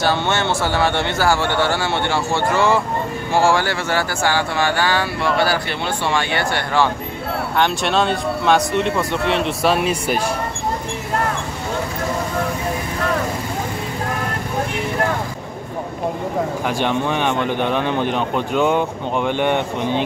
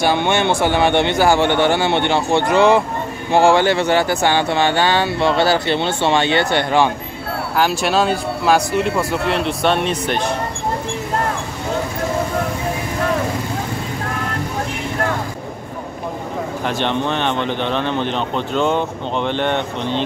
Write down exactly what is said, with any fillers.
تجمع مسالمت‌آمیز حواله‌داران مدیران خودرو مقابل وزارت صنعت و معدن واقع در خیابان سمیه تهران. همچنان هیچ مسئولی پاسخگوی این دوستان نیستش. تجمع حواله‌داران مدیران خودرو مقابل فونیک